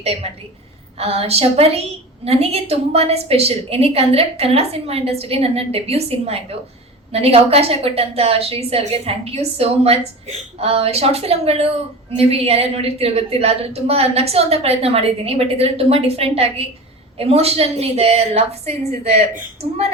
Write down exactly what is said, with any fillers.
ಟೈಮಲ್ಲಿ. ಶಬರಿ ನನಗೆ ತುಂಬಾನೇ ಸ್ಪೆಷಲ್. ಏನಕ್ಕಂದ್ರೆ ಕನ್ನಡ ಸಿನಿಮಾ ಇಂಡಸ್ಟ್ರಿಲಿ ನನ್ನ ಡೆಬ್ಯೂ ಸಿನಿಮಾ ಇದು. ನನಗೆ ಅವಕಾಶ ಕೊಟ್ಟಂತ ಶ್ರೀ ಸರ್ಗೆ thank you so much. Short ಫಿಲಮ್ಗಳು ನೀವು ಯಾರ್ಯಾರು ನೋಡಿರ್ತೀರೋ ಗೊತ್ತಿಲ್ಲ, ಅದ್ರಲ್ಲಿ ತುಂಬಾ ನಗ್ಸುವಂತ ಪ್ರಯತ್ನ ಮಾಡಿದ್ದೀನಿ. ಬಟ್ ಇದ್ರಲ್ಲಿ ತುಂಬಾ ಡಿಫ್ರೆಂಟ್ ಆಗಿ ಎಮೋಷನ್ ಇದೆ, ಲವ್ ಸೀನ್ಸ್ ಇದೆ, ತುಂಬಾ